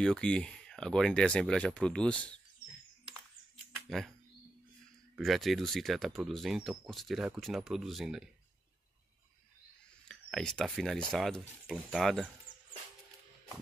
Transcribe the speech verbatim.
Viu que agora em dezembro ela já produz, né? Eu já tirei do sítio, ela está produzindo, então com certeza vai continuar produzindo aí. Aí está finalizado, plantada.